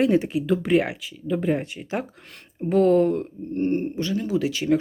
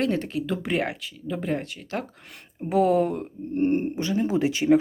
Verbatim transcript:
не такий добрячий, добрячий, так? Бо вже не буде чим.